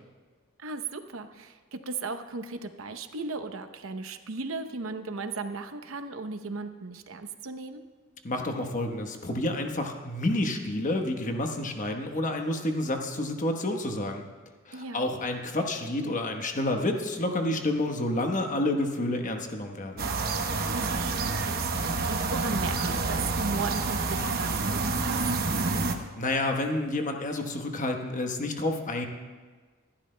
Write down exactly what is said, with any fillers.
Ah, super. Gibt es auch konkrete Beispiele oder kleine Spiele, wie man gemeinsam lachen kann, ohne jemanden nicht ernst zu nehmen? Mach doch mal Folgendes. Probier einfach Minispiele wie Grimassen schneiden oder einen lustigen Satz zur Situation zu sagen. Ja. Auch ein Quatschlied oder ein schneller Witz lockern die Stimmung, solange alle Gefühle ernst genommen werden. Und woran merke ich, dass Humor in Konflikten Naja, wenn jemand eher so zurückhaltend ist, nicht drauf ein